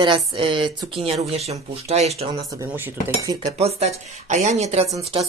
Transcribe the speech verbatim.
Teraz cukinia również ją puszcza, jeszcze ona sobie musi tutaj chwilkę postać, a ja nie tracąc czasu